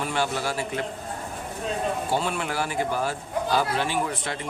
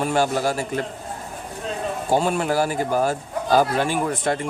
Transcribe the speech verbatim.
में आप लगा दें क्लिप। कॉमन में लगाने के बाद आप रनिंग और स्टार्टिंग